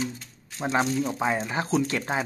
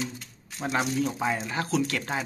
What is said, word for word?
มันนำยิงออกไปถ้าคุณเก็บได้